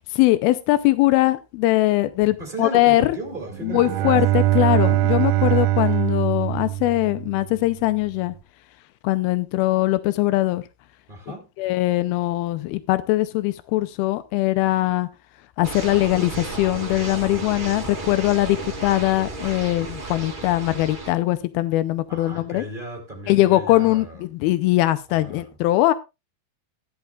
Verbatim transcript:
Sí, esta figura de- del Pues ella lo poder prometió al muy final. fuerte, claro. Yo me acuerdo cuando hace más de seis años ya, cuando entró López Obrador y Ajá. que nos, y parte de su discurso era hacer la legalización de la marihuana. Recuerdo a la diputada eh, Juanita Margarita, algo así también, no me acuerdo el Ajá, que nombre, ella que también, llegó con un ella, y, y hasta ajá. entró